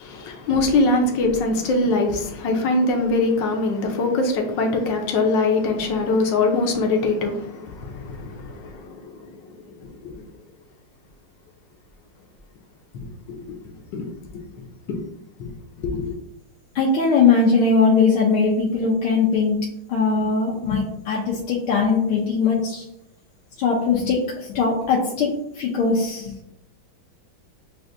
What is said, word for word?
Mostly landscapes and still lifes. I find them very calming. The focus required to capture light and shadow is almost meditative. I can imagine. I've always admired people who can paint. Uh, my artistic talent pretty much stop to stick, stop at stick figures.